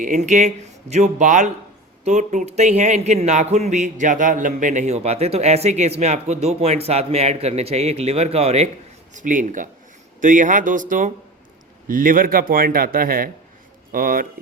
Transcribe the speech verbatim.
इनके जो बाल तो टूटते ही हैं, इनके नाखून भी ज़्यादा लंबे नहीं हो पाते। तो ऐसे केस में आपको दो पॉइंट सात में ऐड करने चाहिए, एक लिवर का और एक स्प्लीन का। तो यहाँ दोस्तों लिवर का पॉइंट आता है और